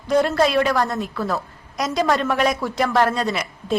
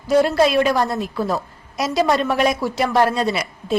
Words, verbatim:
വെറും കൈയോടെ വന്ന് നിൽക്കുന്നു. എന്റെ മരുമകളെ കുറ്റം പറഞ്ഞതിന്